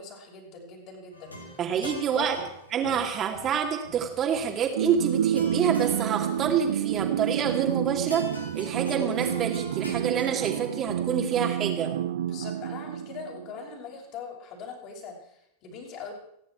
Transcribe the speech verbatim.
صح جدا جدا جدا. هيجي وقت انا هساعدك تختاري حاجات انت بتحبيها، بس هختار لك فيها بطريقه غير مباشره الحاجه المناسبه ليكي، الحاجه اللي انا شايفاكي هتكوني فيها حاجه بالظبط. انا هعمل كده. وكمان لما اجي اختار حضانه كويسه لبنتي او